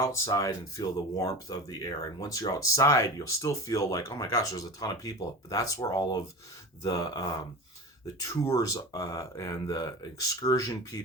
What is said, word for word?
outside and feel the warmth of the air. And once you're outside, you'll still feel like, oh my gosh, there's a ton of people. But that's where all of the um, the tours uh, and the excursion people